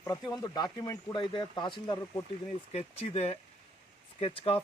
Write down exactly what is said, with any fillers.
ಪ್ರತಿಯೊಂದು ಡಾಕ್ಯುಮೆಂಟ್ ಕೂಡ ಇದೆ, ತಹಸೀಲ್ದಾರ್ ಕೊಟ್ಟಿದ್ದೀನಿ, ಸ್ಕೆಚ್ ಇದೆ, ಸ್ಕೆಚ್ ಕಾಪಿ